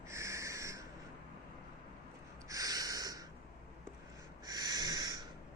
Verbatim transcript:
(no speech)